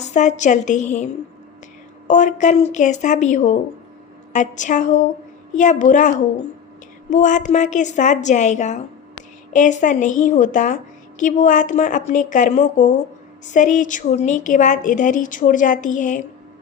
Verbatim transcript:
साथ चलते हैं और कर्म कैसा भी हो, अच्छा हो या बुरा हो, वो आत्मा के साथ जाएगा। ऐसा नहीं होता कि वो आत्मा अपने कर्मों को शरीर छोड़ने के बाद इधर ही छोड़ जाती है।